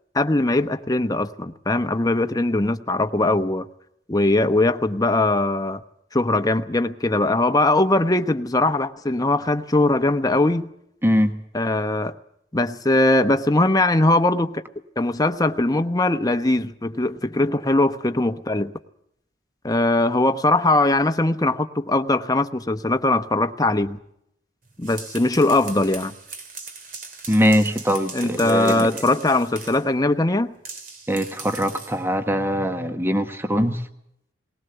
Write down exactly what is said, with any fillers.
قبل ما يبقى ترند اصلا، فاهم؟ قبل ما يبقى ترند والناس تعرفه بقى و... وي... وياخد بقى شهرة جام... جامد كده بقى. هو بقى اوفر ريتد بصراحة، بحس ان هو خد شهرة جامدة قوي. امم. آه بس آه بس المهم يعني ان هو برضو ك... كمسلسل في المجمل لذيذ، فكر... فكرته حلوة وفكرته مختلفة. آه هو بصراحة يعني مثلا ممكن احطه في افضل خمس مسلسلات انا اتفرجت عليهم، بس مش الافضل يعني. ماشي طيب. انت آه، اتفرجت على مسلسلات اجنبي تانية؟ اتفرجت على جيم اوف ثرونز.